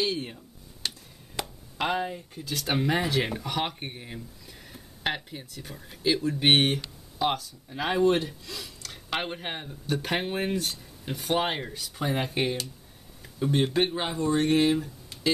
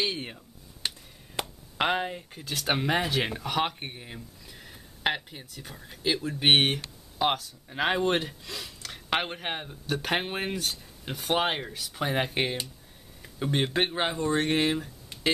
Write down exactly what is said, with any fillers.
Stadium. I could just imagine a hockey game at P N C Park. It would be awesome, and I would, I would have the Penguins and Flyers playing that game. It would be a big rivalry game.